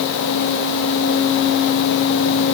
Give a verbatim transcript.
(no speech)